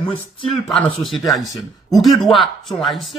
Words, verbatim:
Moi style pas dans société haïtienne. Ou qui doit son haïtien